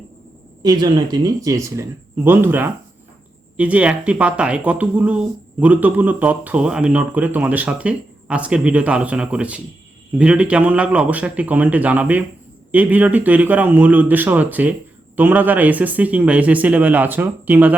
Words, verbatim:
এই জন্যই তিনি চেয়েছিলেন। বন্ধুরা, এই যে একটি পাতায় কতগুলো গুরুত্বপূর্ণ তথ্য আমি নোট করে তোমাদের সাথে আজকের ভিডিওতে আলোচনা করেছি। ভিডিওটি কেমন লাগলো অবশ্যই একটি কমেন্টে জানাবে। এই ভিডিওটি তৈরি করার মূল উদ্দেশ্য হচ্ছে তোমরা যারা এসএসসি কিংবা এসএসসি লেভেলে আছো কিংবা